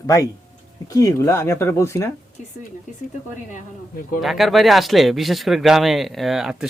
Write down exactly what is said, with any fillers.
ভাই কি এগুলা আমি আপনারা বলছি না কিছুই না কিছুই তো করি না এখনো ঢাকার বাইরে আসলে বিশেষ করে গ্রামে আত্মীয়